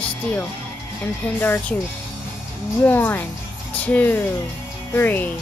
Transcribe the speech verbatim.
Steel and Pandora Truth. One, two, three.